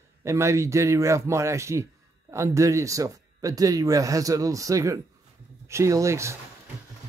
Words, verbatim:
and maybe Dirty Ralph might actually undirty itself. But Dirty Ralph has a little secret. She elects